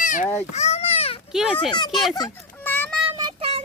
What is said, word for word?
কি হয়েছে? কি হয়েছে?